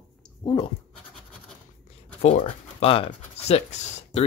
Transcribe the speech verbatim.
Uno. Four, five, six, three.